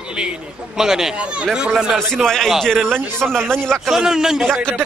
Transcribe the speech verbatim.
ma nga ne les problèmes daal sinon ay jéeréer lañ sonal nañ lakkal nañ yàq